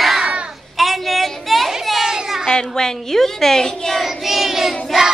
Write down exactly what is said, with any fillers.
dumb. And if this is and when you think, think your dream is dumb.